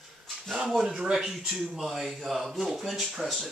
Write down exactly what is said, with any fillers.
Now I'm going to direct you to my uh, little bench press